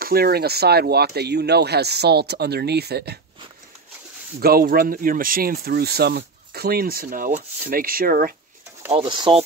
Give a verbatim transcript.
clearing a sidewalk that you know has salt underneath it, go run your machine through some clean snow to make sure all the salt